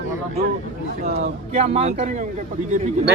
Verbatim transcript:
जो क्या मांग करेंगे उनके बीजेपी की?